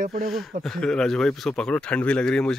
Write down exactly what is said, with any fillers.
राजू भाई इसको पकड़ो, ठंड भी लग रही है मुझे।